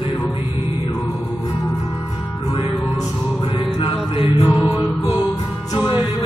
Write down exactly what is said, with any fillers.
Luego sobre Tlatelolco